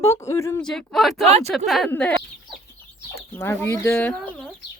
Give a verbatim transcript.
Bak örümcek var tam tepende. Bunlar büyüdü.